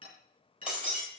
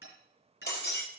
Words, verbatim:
(no speech)